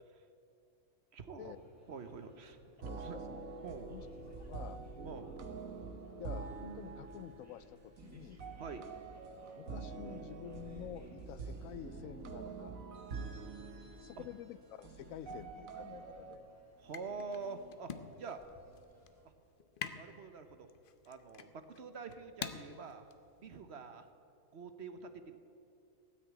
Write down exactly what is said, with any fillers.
超はいはいはい。どうしたんですか？ほう。まあ、じゃあとにかくに飛ばした時に、はい、昔の自分のいた世界線なのか、そこで出てきた世界線っていう考え方で。はあ、あ、じゃあ、あ、なるほどなるほど。あのバックトゥーザフューチャーといえばビフが豪邸を建てて